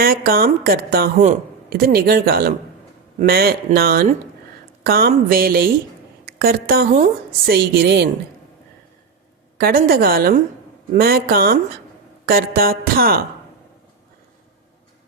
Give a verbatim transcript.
मैं काम करता हूँ இது நிகழ்காலம் मैं நான் काम வேலை करता हूँ செய்கிறேன் கடந்த காலம் मैं काम करता था